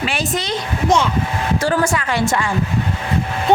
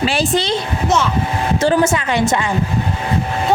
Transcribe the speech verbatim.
May I see? Hindi. Turo mo sa akin, saan?